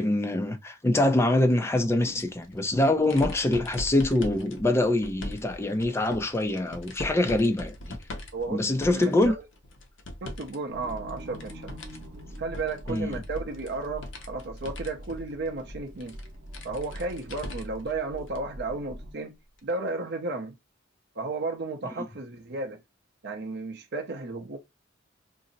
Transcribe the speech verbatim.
من من ساعة ما عماد النحاس ده مسك يعني. بس ده أول ماتش اللي حسيته بدأوا يتع... يعني يتعبوا شوية أو في حاجة غريبة يعني. هو بس بص أنت شفت الجون؟ شفت الجون اه عشرة بن شرقي. خلي بالك كل ما الدوري بيقرب خلاص، اصل هو كده كل اللي باقي ماتشين اتنين، فهو خايف برضه لو ضيع نقطة واحدة أو نقطتين الدوري هيروح لبيراميدز، فهو برضه متحفظ بزيادة يعني مش فاتح الهجوم.